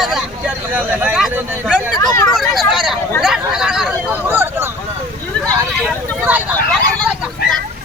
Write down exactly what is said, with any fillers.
ரெண்டு